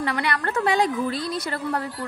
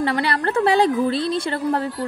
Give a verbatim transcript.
না, মানে আমরা তো মেলায় ঘুরিনি সেরকম ভাবে।